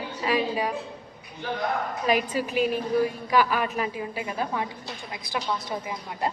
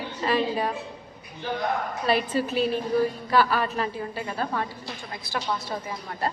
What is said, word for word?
And lights cleaning ఇంకా అట్లాంటివి ఉంటాయి కదా, వాటికి కొంచెం ఎక్స్ట్రా కాస్ట్ అవుతాయి అనమాట.